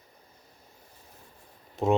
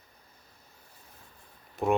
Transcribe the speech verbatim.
Pro